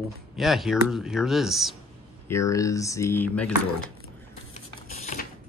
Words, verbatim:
Yeah, here, here it is. Here is the Megazord.